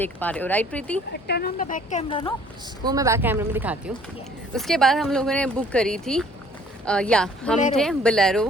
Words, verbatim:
देख पा रहे हो, right Preeti? Turn on the back camera no, वो मैं बैक कैमरा में दिखाती हूँ। yes. उसके बाद हम लोगों ने बुक करी थी आ, या हम थे बोलेरो